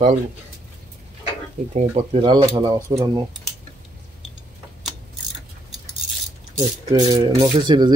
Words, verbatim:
algo y como para tirarlas a la basura, no. Este, no sé si les